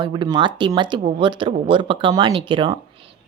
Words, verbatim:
இப்படி மாற்றி மாற்றி ஒவ்வொருத்தரும் ஒவ்வொரு பக்கமாக நிற்கிறோம்.